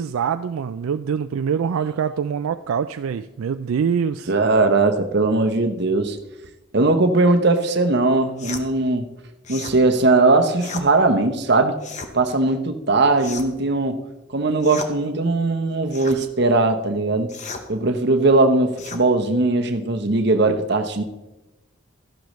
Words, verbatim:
mano. Meu Deus, no primeiro round o cara tomou nocaute, velho. Meu Deus. Caraca, pelo amor de Deus. Eu não acompanho muito U F C, não. Eu não, não sei, assim, eu assisto raramente, sabe? Passa muito tarde, não tenho... Como eu não gosto muito, eu não, não vou esperar, tá ligado? Eu prefiro ver lá o meu futebolzinho e a Champions League agora que tá assistindo